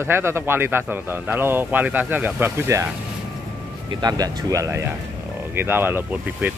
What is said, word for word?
Saya tetap kualitas teman-teman. Kalau kualitasnya nggak bagus ya kita nggak jual lah ya. Kita walaupun bibit